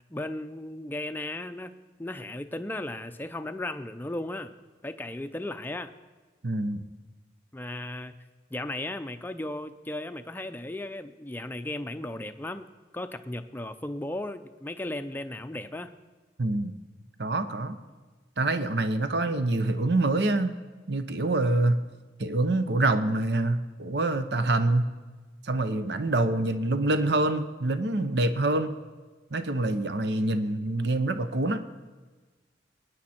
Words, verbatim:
Bên Guyana nó nó hạ uy tín á là sẽ không đánh răng được nữa luôn á, phải cày uy tín lại á. Ừ. Mà dạo này á mày có vô chơi á, mày có thấy để ý á, dạo này game bản đồ đẹp lắm, có cập nhật rồi phân bố mấy cái lane lane nào cũng đẹp á. Ừ. có có ta thấy dạo này nó có nhiều hiệu ứng mới á, như kiểu uh, hiệu ứng của rồng này, của tà thần, xong rồi bản đồ nhìn lung linh hơn, lính đẹp hơn. Nói chung là dạo này nhìn game rất là cuốn á.